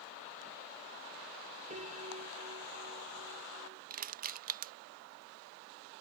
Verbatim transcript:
(no speech)